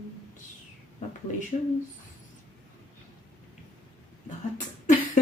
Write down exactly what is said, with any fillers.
populations. Lahat.